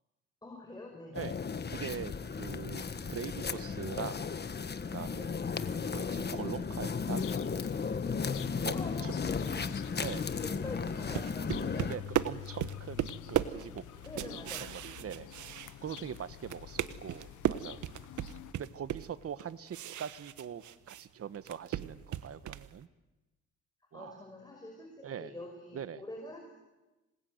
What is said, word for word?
어 그래요? 네. 네. 그게 그 그레이비 소스랑 그다음에 뭐지 볼롱카이랑 주스 네. 네. 그 엄청 큰 그 돼지고기 덩어리. 네네. 그것도 되게 맛있게 먹었었고 맞아. 근데 거기서도 한식까지도 같이 겸해서 하시는 건가요, 그러면은? 어 와. 저는 사실 솔직히 네. 여기 네네. 오래 살았